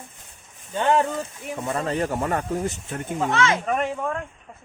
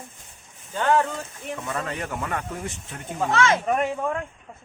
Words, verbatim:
Garut. Kemana ya? Kemana? Aku ini cari cinggung. Rorai, rorai.